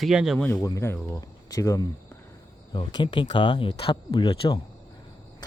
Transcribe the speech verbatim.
특이한 점은 요겁니다. 요거 지금 요 캠핑카 탑 울렸죠?